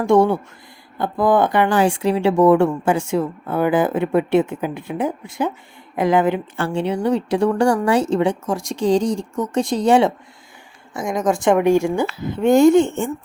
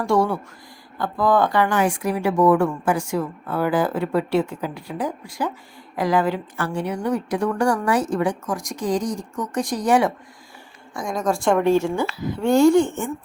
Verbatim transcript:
തോന്നും. അപ്പോൾ കാരണം ഐസ്ക്രീമിൻ്റെ ബോർഡും പരസ്യവും അവിടെ ഒരു പെട്ടിയൊക്കെ കണ്ടിട്ടുണ്ട്. പക്ഷെ എല്ലാവരും അങ്ങനെയൊന്നും ഇട്ടത് കൊണ്ട് നന്നായി. ഇവിടെ കുറച്ച് കയറി ഇരിക്കുകയൊക്കെ ചെയ്യാമല്ലോ. അങ്ങനെ കുറച്ച് അവിടെ ഇരുന്ന് വെയിൽ